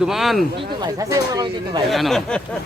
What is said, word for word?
Dumaan. Dito ba? Sasayaw ako dito ba? Ano?